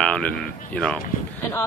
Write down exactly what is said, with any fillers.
around and, you know, and